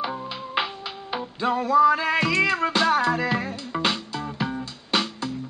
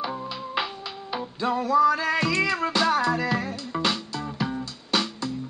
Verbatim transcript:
Don't wanna hear about it.